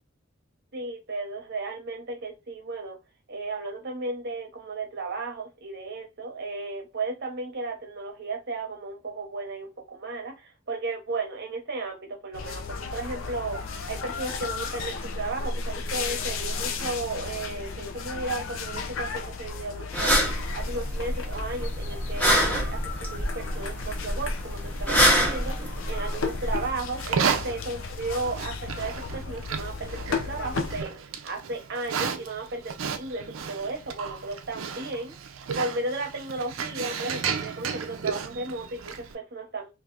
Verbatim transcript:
Sí, pero realmente que sí, bueno, eh, hablando también de como de trabajos y de eso, eh, puede también que la tecnología sea como un poco buena y un poco mala, porque bueno, en este ámbito, por lo menos, a mí, por ejemplo, hay personas que van a perder su trabajo, que sabes que se dio mucho, eh, que no comunidad, como en este caso que se dio mucho hace unos meses o años, en el que a sustituir personas por robots, como lo estamos haciendo en algunos trabajos, entonces eso dio afectar a esas personas que van a perder su trabajo de hace años y van a perder su vida y todo eso, bueno, pero también, por medio de la tecnología, por ejemplo, he conseguido trabajo remoto y muchas personas también